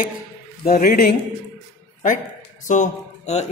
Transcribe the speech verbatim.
the reading, right? So uh,